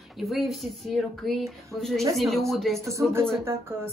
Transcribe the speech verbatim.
І ви всі ці роки, ви вже різні люди. Стосунки це так